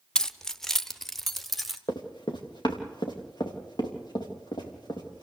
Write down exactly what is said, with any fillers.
(no speech)